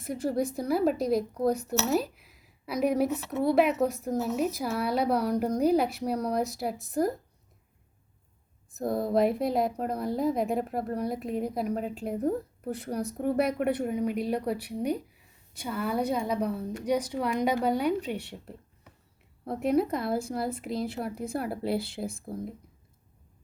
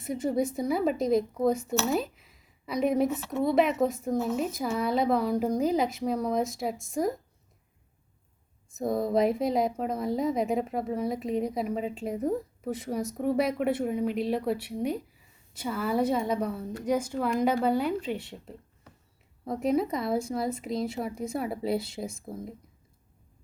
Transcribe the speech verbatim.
చూపిస్తున్నా, బట్ ఇవి ఎక్కువ వస్తున్నాయి. అండ్ ఇది మీకు స్క్రూ బ్యాక్ వస్తుందండి, చాలా బాగుంటుంది. లక్ష్మీ అమ్మవారి స్టడ్స్. సో వైఫై లేకపోవడం వల్ల, వెదర్ ప్రాబ్లం వల్ల క్లియర్గా కనబడట్లేదు. పుష్ స్క్రూ బ్యాక్ కూడా చూడండి మిడిల్లోకి వచ్చింది, చాలా చాలా బాగుంది. Just one double nine free shipping. ఓకేనా? కావాల్సిన వాళ్ళు స్క్రీన్ షాట్ తీసి ఆర్డర్ ప్లేస్ చేసుకోండి.